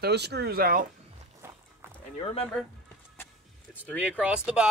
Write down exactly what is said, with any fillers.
those screws out, and you remember, it's three across the bottom.